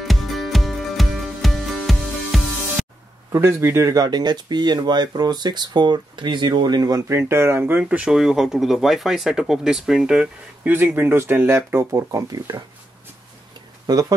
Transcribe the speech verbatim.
Today's video regarding H P Envy Pro six four three zero all-in-one printer. I'm going to show you how to do the Wi-Fi setup of this printer using Windows ten laptop or computer. Now the first